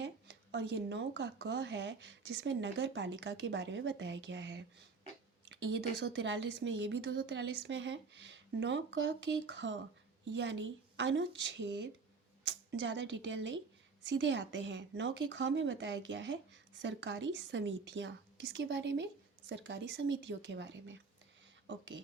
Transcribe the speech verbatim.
है और ये नौ का क है जिसमें नगर पालिका के बारे में बताया गया है। ये दो सौ तिरालीस में, ये भी दो सौ तिरालीस में है। नौ क के ख यानी अनुच्छेद, ज़्यादा डिटेल नहीं, सीधे आते हैं। नौ के ख में बताया गया है सरकारी समितियाँ, किसके बारे में? सरकारी समितियों के बारे में। ओके,